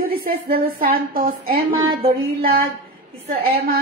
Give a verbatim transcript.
Ulysses de los Santos, Emma Dorilag, Sister Emma.